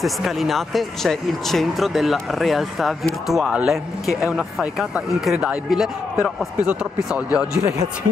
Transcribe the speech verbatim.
queste scalinate c'è il centro della realtà virtuale, che è una faicata incredibile, però ho speso troppi soldi oggi, ragazzi.